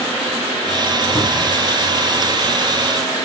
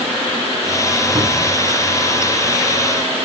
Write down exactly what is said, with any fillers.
(no speech)